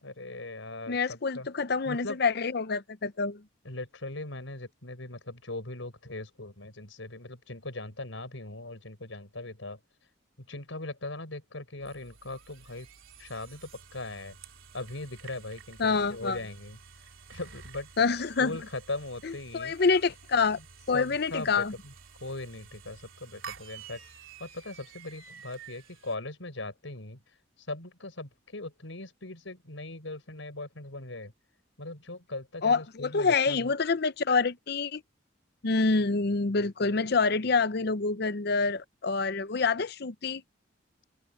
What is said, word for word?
अरे यार मेरा तब स्कूल तो, तो खत्म होने से मतलब पहले ही हो गया था खत्म। लिटरली मैंने जितने भी मतलब जो भी लोग थे स्कूल में, जिनसे भी मतलब जिनको जानता ना भी हूँ और जिनको जानता भी था, जिनका भी लगता था ना देख कर के यार इनका तो भाई शादी तो पक्का है, अभी दिख रहा है भाई कि इनकी हाँ शादी हो हाँ। जाएंगे। बट स्कूल खत्म होते ही कोई भी नहीं टिका, कोई भी नहीं सबका टिका। ब्रेकअप, कोई नहीं टिका, सबका ब्रेकअप हो गया इनफैक्ट। और पता है सबसे बड़ी बात यह है कि कॉलेज में जाते ही सबका सबके उतनी ही स्पीड से नई गर्लफ्रेंड नए बॉयफ्रेंड्स बन गए। मतलब जो कल तक और ऐसे वो स्कूल तो में है ही, वो रिलेशन। तो जब मेच्योरिटी, हम्म बिल्कुल मेच्योरिटी आ गई लोगों के अंदर। और वो याद है श्रुति,